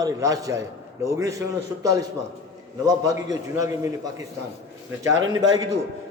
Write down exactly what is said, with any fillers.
લાશ જાય એટલે ઓગણીસો ને સુડતાલીસમાં નવાબ ભાગી ગયો જુનાગઢ મિલી પાકિસ્તાન અને ચારણની બાએ કીધું